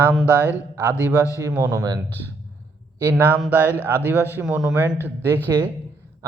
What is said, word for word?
নান্দাইল আদিবাসী monument. এই নান্দাইল আদিবাসী monument দেখে